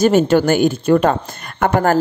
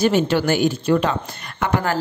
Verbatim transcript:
അഞ്ച് മിനിറ്റ് ഒന്ന് ഇരിക്കും കേട്ടോ. അപ്പോൾ നല്ല